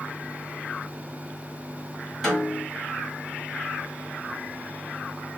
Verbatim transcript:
(no speech)